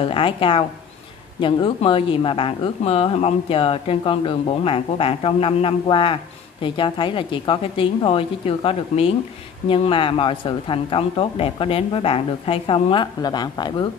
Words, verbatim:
Từ ái cao, những ước mơ gì mà bạn ước mơ hay mong chờ trên con đường bổn mạng của bạn trong năm năm qua thì cho thấy là chỉ có cái tiếng thôi chứ chưa có được miếng. Nhưng mà mọi sự thành công tốt đẹp có đến với bạn được hay không á, là bạn phải bước